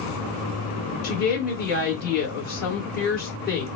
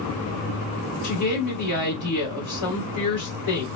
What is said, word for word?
She gave me the idea of some fierce thing